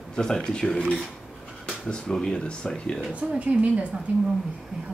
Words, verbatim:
Just like I teach you already. Just slowly at the side here. So what do you mean there's nothing wrong with her?